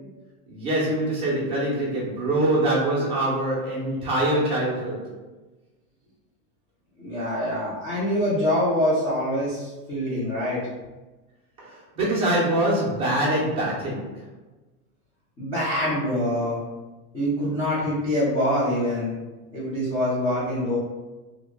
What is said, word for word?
Yes, you mean to say the gully cricket, bro? That was our entire childhood. Yeah, yeah. And your job was always fielding, right? Because I was bad at batting. Bad, bro. You could not hit a ball even if it is was walking low.